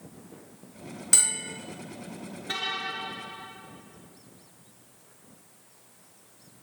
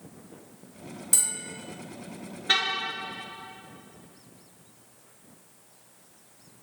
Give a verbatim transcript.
(no speech)